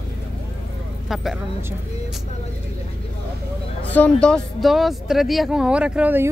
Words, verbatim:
Está perro mucho. Son dos, dos, tres días con ahora creo de lluvia.